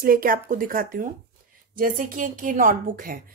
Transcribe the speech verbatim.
लेके आपको दिखाती हूँ। जैसे कि एक ये नोटबुक है,